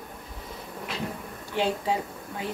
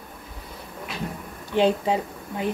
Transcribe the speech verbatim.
Y ahí está el maíz